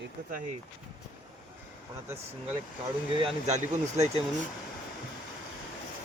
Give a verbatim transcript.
एकच आहे पण आता शिंगाले काढून घेऊया आणि जाली पण उचलायची म्हणून